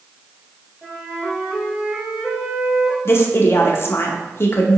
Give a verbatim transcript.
This idiotic smile, he could